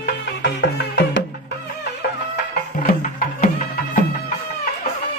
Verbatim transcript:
(no speech)